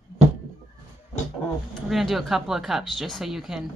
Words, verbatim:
We're going to do a couple of cups just so you can